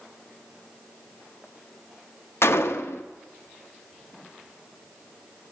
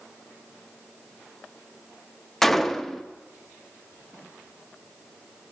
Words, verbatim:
(no speech)